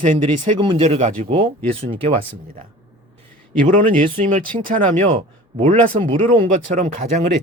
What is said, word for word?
바리새인들이 세금 문제를 가지고 예수님께 왔습니다. 입으로는 예수님을 칭찬하며 몰라서 물으러 온 것처럼 가장을 했죠.